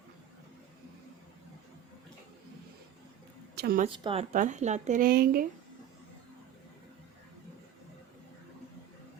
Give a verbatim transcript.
चम्मच बार बार हिलाते रहेंगे।